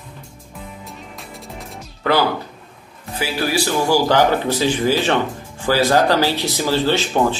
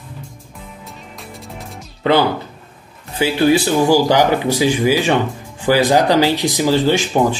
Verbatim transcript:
Pronto. Feito isso, eu vou voltar para que vocês vejam. Foi exatamente em cima dos dois pontos.